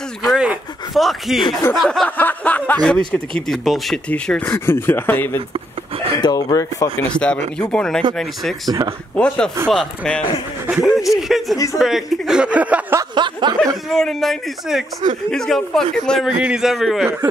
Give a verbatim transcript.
This is great. Fuck Heath. Can we at least get to keep these bullshit t-shirts? Yeah. David Dobrik, fucking established. You were born in nineteen ninety-six? Yeah. What the fuck, man? He's prick. He was born in ninety-six. He's got fucking Lamborghinis everywhere.